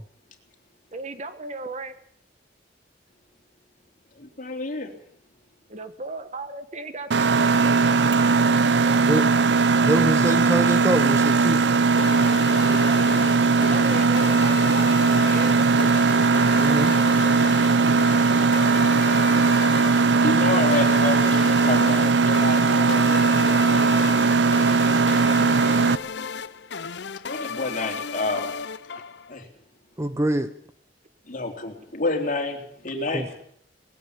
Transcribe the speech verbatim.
And he don't hear right. He probably is. You know, for all that shit he got. What did you say you heard that though? What's your feet? Who Greg? No, what name? His name?